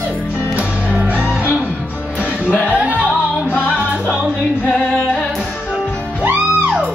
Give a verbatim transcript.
Then all my loneliness